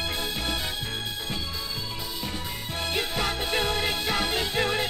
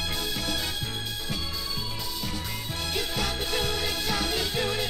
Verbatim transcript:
You got to do it, got to do it.